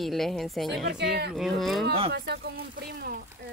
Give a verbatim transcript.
Y les enseñan. Sí, porque uh-huh. pasó con un primo. Eh,